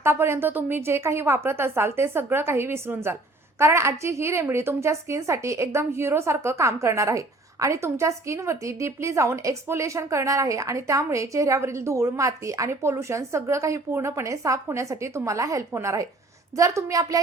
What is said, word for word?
आतापर्यंत तुम्ही जे काही वापरत असाल ते सगळं काही विसरून जाल, कारण आजची ही रेमेडी तुमच्या स्किनसाठी एकदम हिरोसारखं काम करणार आहे आणि तुमच्या स्किनवरती डीपली जाऊन एक्सफोलिएशन करणार आहे आणि त्यामुळे चेहऱ्यावरील धूळ, माती आणि पोल्युशन सगळं काही पूर्णपणे साफ होण्यासाठी तुम्हाला हेल्प होणार आहे। जर तुम्ही आपल्या